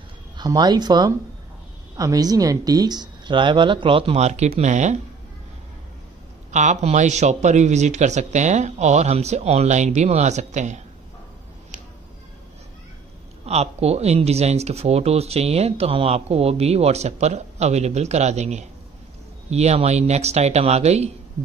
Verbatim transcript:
हमारी firm amazing antiques Raiwala cloth market में है। आप हमारी शॉप पर भी विजिट कर सकते हैं और हमसे ऑनलाइन भी मंगा सकते हैं। आपको इन डिज़ाइंस के फ़ोटोज़ चाहिए तो हम आपको वो भी व्हाट्सएप पर अवेलेबल करा देंगे। ये हमारी नेक्स्ट आइटम आ गई